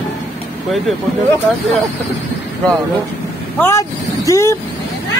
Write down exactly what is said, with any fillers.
Pwede, pwede na kasi. Bravo. Ah, jeep!